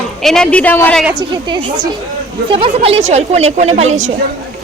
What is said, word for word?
এনার দিদা মারা গেছে, খেতে এসেছি। সেপাশে পালিয়ে চল, কোনে কোনে পালিয়ে চল।